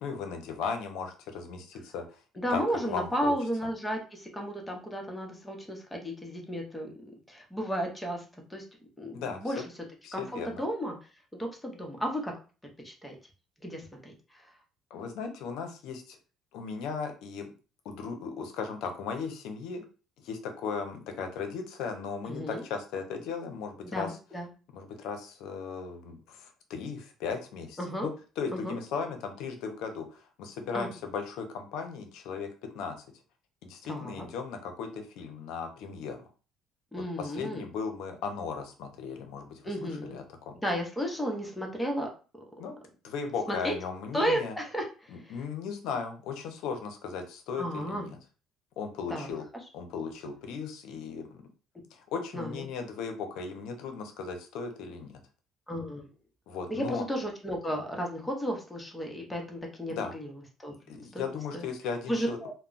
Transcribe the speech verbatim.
Ну и вы на диване можете разместиться Да, мы так, как можем на вам паузу хочется. нажать, если кому-то там куда-то надо срочно сходить, а с детьми это, м, бывает часто. То есть, м, Да, больше все, все-таки все комфорта верно. дома, удобства дома. А вы как предпочитаете? Где смотреть? Вы знаете, у нас есть, у меня и у, дру, у, скажем так, у моей семьи есть такое, такая традиция, но мы не так Мгм. часто это делаем, может быть, Да, раз, да. может быть, раз э, в три, в пять месяцев. Ага, Ну, то есть, ага. другими словами, там трижды в году мы А, собираемся большой компанией, человек пятнадцать, и действительно так. идем на какой-то фильм, на премьеру. Вот последний М. был, мы «Анора» смотрели, может быть, вы слышали Мгм. о таком. Да, я слышала, не смотрела. Э, Ну, двоебокое о смотреть нем стоит? мнение. Н не знаю, очень сложно сказать, стоит или А, нет. Он так, получил хорошо. он получил приз, и, м, очень А, мнение двоебокое, и мне трудно сказать, стоит или нет. ага. Вот, Я просто но тоже очень много разных отзывов слышала, и поэтому так и не да, определилась тоже, э, я стоит, не думаю, что стоит. если один Вы же чел